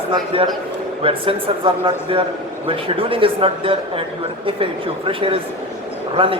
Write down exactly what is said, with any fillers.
not there, where sensors are not there, where scheduling is not there, and your if H U fresh air is running